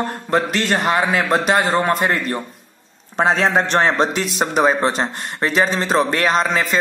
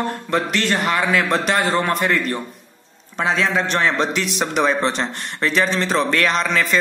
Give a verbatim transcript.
બધી જ હારને બધા જ રોમાં ફેરવી દો. પણ આ ધ્યાન રાખજો, અહીંયા બધી જ શબ્દ વાપરો છે વિદ્યાર્થી મિત્રો. બે હારને